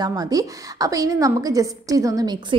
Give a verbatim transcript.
മതി. അപ്പോൾ ഇനി നമുക്ക് ജസ്റ്റ് ഇതൊന്ന് മിക്സ്